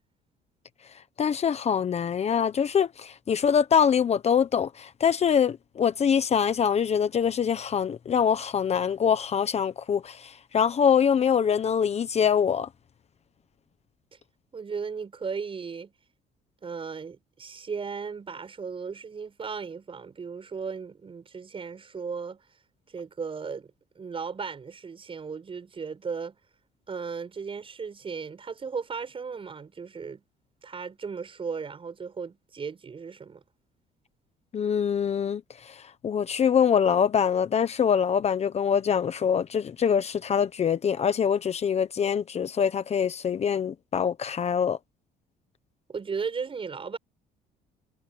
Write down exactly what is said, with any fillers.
但是好难呀，就是你说的道理我都懂，但是我自己想一想，我就觉得这个事情好，让我好难过，好想哭，然后又没有人能理解我。我觉得你可以，嗯、先把手头的事情放一放，比如说你你之前说这个老板的事情，我就觉得，嗯、这件事情它最后发生了嘛，就是他这么说，然后最后结局是什么？嗯，我去问我老板了，但是我老板就跟我讲说，这这个是他的决定，而且我只是一个兼职，所以他可以随便把我开了。我觉得这是你老板。